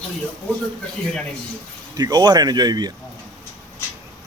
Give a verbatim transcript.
ਉਹ ਕੱਟੀ ਹਰਿਆਣੇ ਦੀ। ਠੀਕ, ਉਹ ਹਰਿਆਣੇ ਜੋ ਆਈ ਵੀ ਹੈ।